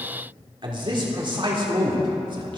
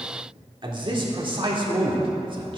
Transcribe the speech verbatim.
At this precise moment, the